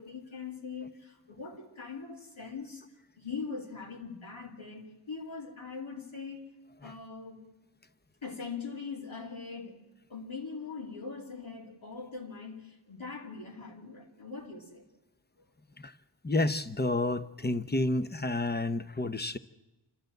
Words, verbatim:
we can say what kind of sense he was having back then. He was, I would say, uh, centuries ahead, or many more years ahead of the mind that we are having right now. What do you say? Yes, the thinking and what to say.